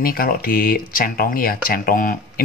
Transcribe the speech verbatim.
Ini kalau dicentongi ya, centong